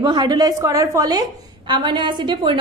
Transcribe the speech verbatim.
এবং হাইড্রোলাইজ করার ফলে অ্যামাইনো অ্যাসিডে পরিণত